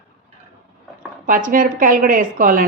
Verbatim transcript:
పచ్చిమిరపకాయలు కూడా వేసుకోవాలండి.